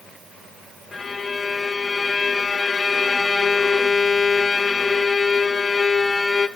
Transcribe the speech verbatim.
(no speech)